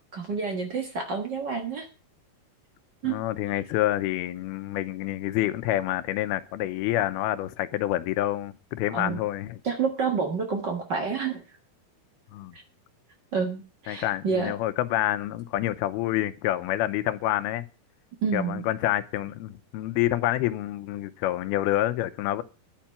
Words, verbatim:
Còn giờ nhìn thấy sợ không dám ăn á. Ờ, thì ngày xưa thì mình nhìn cái gì cũng thèm mà, thế nên là có để ý là nó là đồ sạch cái đồ bẩn gì đâu, cứ thế mà ăn Ừ, thôi. chắc lúc đó bụng nó cũng còn khỏe. Ừ. Ừ. Ngay cả nếu Giờ. hồi cấp ba nó cũng có nhiều trò vui, kiểu mấy lần đi tham quan ấy, Ừ. kiểu bọn con trai chúng đi tham quan ấy thì kiểu nhiều đứa kiểu chúng nó